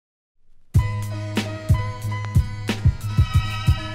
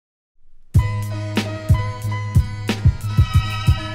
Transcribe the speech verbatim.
(no speech)